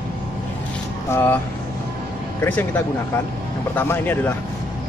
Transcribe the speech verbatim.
uh, keris yang kita gunakan. Yang pertama ini adalah